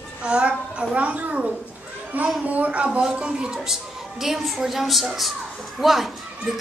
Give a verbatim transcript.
are around the world know more about computers than for themselves. Why? Because